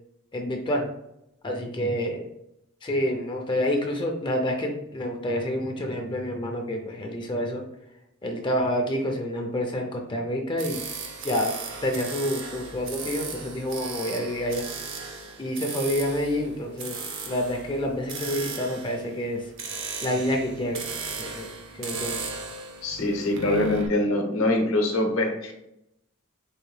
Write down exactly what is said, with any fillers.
es virtual. Así que sí, me gustaría, incluso la verdad es que me gustaría seguir mucho el ejemplo de mi hermano que pues él hizo eso. Él trabajaba aquí, consiguió una empresa en Costa Rica y ya tenía su, su sueldo fijo, entonces dijo, bueno, me voy a vivir allá. Y se fue a vivir a Medellín, entonces la verdad es que las veces que lo he visitado me parece que es la vida que quiero. No sé si me entiendes. Sí, sí, claro que te entiendo. No, incluso, pues,